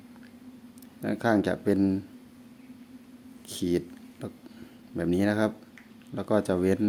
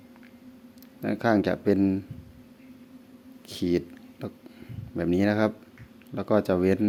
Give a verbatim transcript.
ด้านข้างจะเป็นขีดแบบนี้นะครับแล้วก็จะเว้น